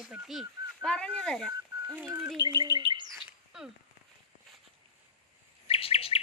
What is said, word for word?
പറ്റി പറഞ്ഞു തരാം. ഇവിടെ ഇരുന്ന്